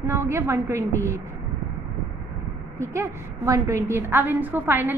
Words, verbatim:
कितना हो गया वन ट्वेंटी एट, ठीक है वन ट्वेंटी एट। अब इसको फाइनली